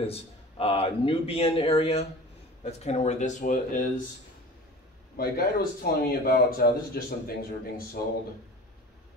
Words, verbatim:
is uh, Nubian area. That's kind of where this is. My guide was telling me about, uh, this is just some things that are being sold.